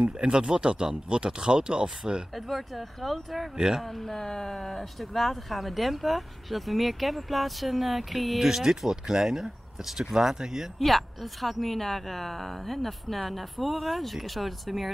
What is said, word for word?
En wat wordt dat dan? Wordt dat groter? Of, uh... Het wordt uh, groter. We ja? gaan uh, een stuk water gaan we dempen, zodat we meer camperplaatsen uh, creëren. Dus dit wordt kleiner? Dat stuk water hier? Ja, dat gaat meer naar, uh, naar, naar, naar voren, dus zodat we meer